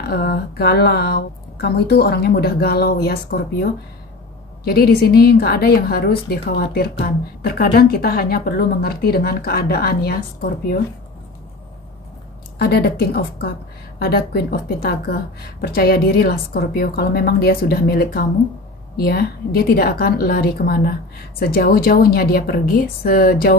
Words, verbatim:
uh, galau. Kamu itu orangnya mudah galau ya Scorpio. Jadi di sini nggak ada yang harus dikhawatirkan. Terkadang kita hanya perlu mengerti dengan keadaan ya Scorpio. Ada the King of Cup, ada Queen of Pentacle. Percaya dirilah Scorpio, kalau memang dia sudah milik kamu, ya, dia tidak akan lari kemana. Sejauh-jauhnya dia pergi, sejauh